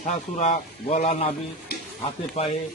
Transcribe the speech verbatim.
ছাতুরা গলা নাভি হাতে পায়ে